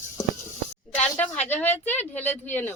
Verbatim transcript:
ডালটা ভাজা হয়েছে, ঢেলে ধুয়ে নেব।